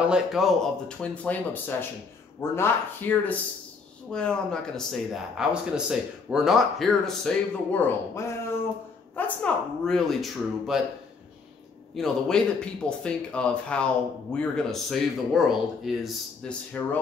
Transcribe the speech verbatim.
let go of the twin flame obsession. We're not here to, well, I'm not going to say that. I was going to say, we're not here to save the world. Well, that's not really true, but, you know, the way that people think of how we're going to save the world is this heroic